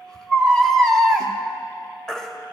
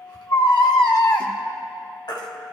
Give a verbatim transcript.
(no speech)